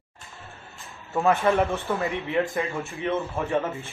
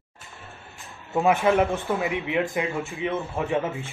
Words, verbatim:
तो माशाल्लाह दोस्तों मेरी बियर्ड सेट हो चुकी है और बहुत ज़्यादा भीषण